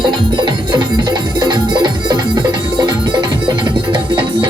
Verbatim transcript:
(no speech)